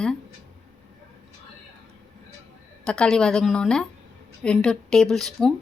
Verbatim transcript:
தக்காளி வதங்கினோன்னே ரெண்டு table spoon